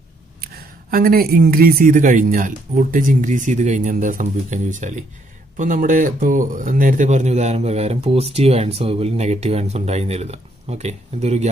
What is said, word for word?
അങ്ങനെ ഇൻക്രീസ് ചെയ്ത് കഴിഞ്ഞാൽ വോൾട്ടേജ് ഇൻക്രീസ് ചെയ്ത് കഴിഞ്ഞാൽ എന്താ സംഭവിക്കാന്ന് ചോദിച്ചാൽ ഇപ്പോൾ നമ്മുടെ ഇപ്പോൾ നേരത്തെ പറഞ്ഞ ഉദാഹരണം പ്രകാരം പോസിറ്റീവ് ആൻസും അതുപോലെ നെഗറ്റീവ് ആൻസും ഉണ്ടായി എഴുതാം. ഓക്കെ, ഇതൊരു